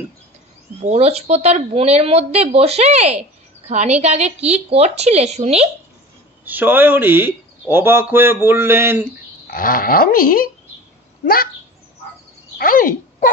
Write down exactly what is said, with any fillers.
বরজপোতার বনের মধ্যে বসে খানিক আগে কি করছিলে শুনি? শয়হরি অবাক হয়ে বললেন, আমি না আমি